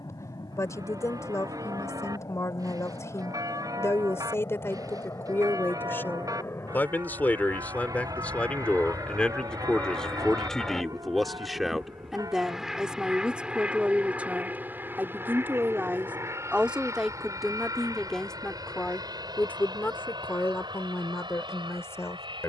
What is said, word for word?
But you didn't love him a cent more than I loved him, though you will say that I took a queer way to show. Five minutes later, he slammed back the sliding door and entered the quarters of forty-two D with a lusty shout. And then, as my wits gradually returned, I began to realize also that I could do nothing against McCoy, which would not recoil upon my mother and myself. I